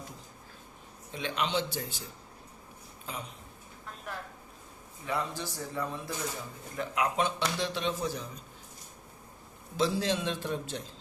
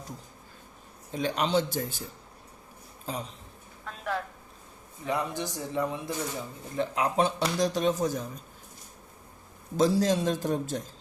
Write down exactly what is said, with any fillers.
એટલે આમ જ જાય છે આમ એટલે આમ જશે એટલે આમ અંદર જ આવે એટલે આ પણ અંદર તરફ જ આવે બંને અંદર તરફ જાય